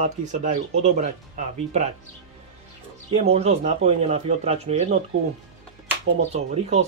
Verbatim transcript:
látky sa dajú odobrať a vyprať. Je možnosť napojenia na filtračnú jednotku pomocou rýchlo